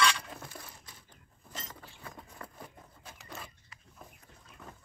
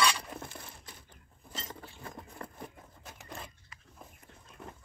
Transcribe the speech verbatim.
(no speech)